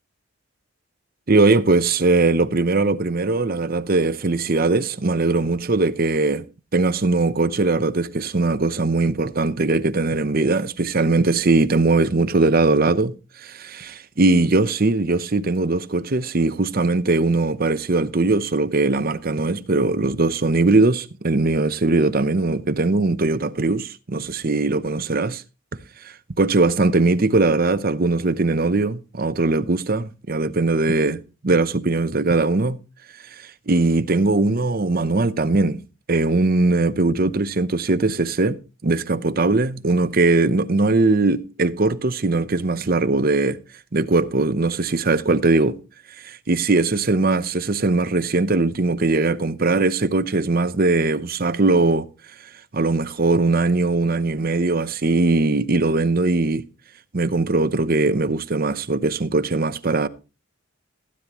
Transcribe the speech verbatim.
Y oye, pues eh, lo primero, lo primero, la verdad te felicidades, me alegro mucho de que tengas un nuevo coche, la verdad es que es una cosa muy importante que hay que tener en vida, especialmente si te mueves mucho de lado a lado. Y yo sí, yo sí tengo dos coches y justamente uno parecido al tuyo, solo que la marca no es, pero los dos son híbridos, el mío es híbrido también, uno que tengo, un Toyota Prius, no sé si lo conocerás. Coche bastante mítico, la verdad. Algunos le tienen odio, a otros les gusta. Ya depende de, de las opiniones de cada uno. Y tengo uno manual también, eh, un eh, Peugeot trescientos siete C C descapotable. Uno que no, no el, el corto, sino el que es más largo de, de cuerpo. No sé si sabes cuál te digo. Y sí, ese es el más, ese es el más reciente, el último que llegué a comprar. Ese coche es más de usarlo a lo mejor un año, un año y medio así y, lo vendo y me compro otro que me guste más porque es un coche más para